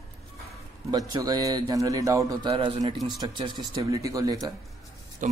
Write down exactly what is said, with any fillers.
बच्चों का ये जनरली डाउट होता है रेजोनेटिंग स्ट्रक्चर्स की स्टेबिलिटी को लेकर।